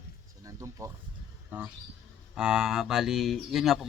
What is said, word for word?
So nandun po, no? Ah, uh, bali, yun nga po